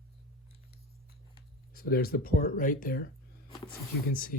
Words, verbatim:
So there's the port right there. Let's see if you can see.